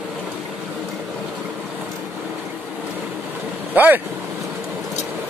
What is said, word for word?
Đây.